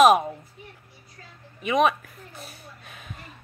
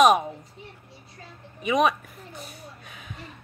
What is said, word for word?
Oh. You know what?